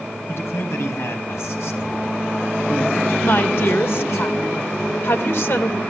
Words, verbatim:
He declared that he had a sister. My dearest Catherine, have you settled